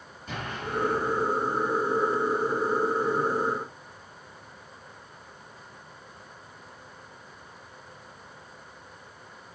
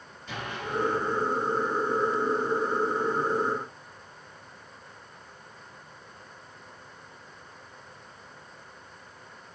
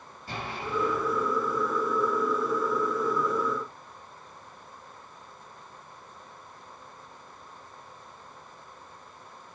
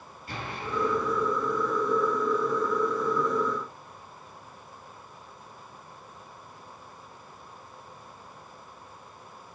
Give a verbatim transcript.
(no speech)